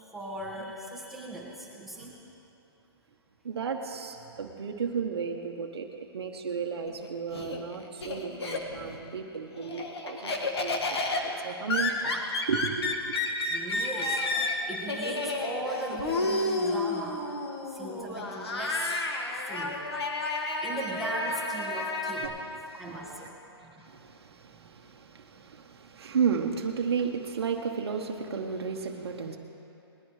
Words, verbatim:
for sustenance, you see. That's a beautiful way to put it. It makes you realize you are not so dependent on people who just replace you. It's a humbling thought. Yes, it makes all the global drama seems a bit less silly in the grand scheme of things, I must say. Hmm, totally. It's like a philosophical reset button.